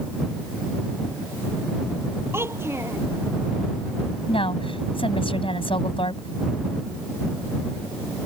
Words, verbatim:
Enter. No, said Mister Dennis Oglethorpe.